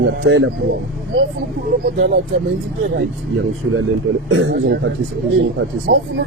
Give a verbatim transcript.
ngiyacela bro mawufuna ukukhuluma kodwa la cha menzi into right ngiyangishula lento ngizongiphathisa ngizongiphathisa